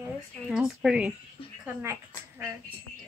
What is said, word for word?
That's pretty. Connect her to